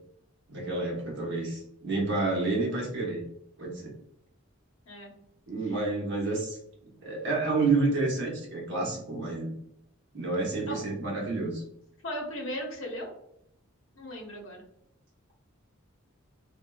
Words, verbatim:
Daquela época, talvez. Nem pra ler, nem pra escrever. Pode ser. É. Mas, mas é, é, é um livro interessante, é clássico, mas não é cem por cento não. maravilhoso. Foi o primeiro que você leu? Não lembro agora.